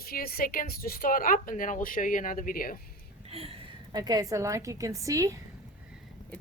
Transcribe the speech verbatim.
a few seconds to start up, and then I will show you another video. Okay, so like you can see,